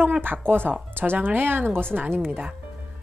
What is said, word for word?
을 바꿔서 저장을 해야 하는 것은 아닙니다.